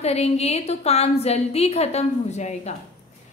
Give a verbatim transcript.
करेंगे तो काम जल्दी खत्म हो जाएगा।